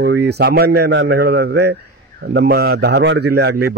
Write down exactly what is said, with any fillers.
ಈ ಸಾಮಾನ್ಯ ನಾನು ಹೇಳೋದಾದ್ರೆ ನಮ್ಮ ಧಾರವಾಡ ಜಿಲ್ಲೆ ಆಗಲಿ